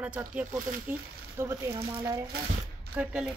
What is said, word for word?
चाहती है कॉटन की, तो बतेरा माल आ रहा है।